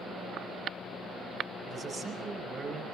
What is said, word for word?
It is a simple, very